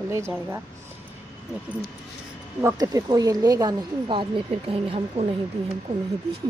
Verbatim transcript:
ले जाएगा, लेकिन वक्त पे कोई ये लेगा नहीं, बाद में फिर कहेंगे हमको नहीं दी, हमको नहीं दी।